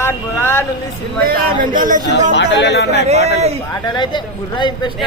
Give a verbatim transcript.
పాటలు అయితే బుర్రా ఇంప్రెస్